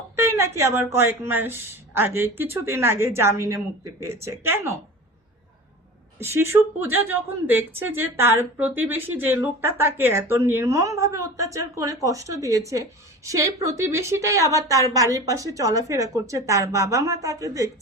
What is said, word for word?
তাই নাকি আবার কয়েক মাস আগে কিছুদিন আগে জামিনে মুক্তি পেয়েছে। কেন? শিশু পূজা যখন দেখছে যে তার প্রতিবেশী যে লোকটা তাকে এত নির্মমভাবে অত্যাচার করে কষ্ট দিয়েছে, সেই প্রতিবেশীটাই আবার তার বাড়ির পাশে চলাফেরা করছে, তার বাবা মা তাকে দেখছে।